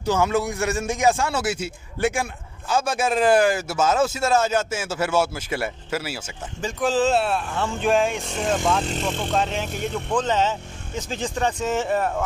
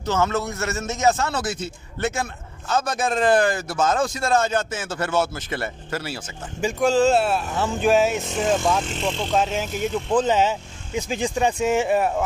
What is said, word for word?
तो हम लोगों की ज़रा ज़िंदगी आसान हो गई थी, लेकिन अब अगर दोबारा उसी तरह आ जाते हैं तो फिर बहुत मुश्किल है, फिर नहीं हो सकता। बिल्कुल, हम जो है इस बात की तवक्को कर रहे हैं कि ये जो पुल है इस पर जिस तरह से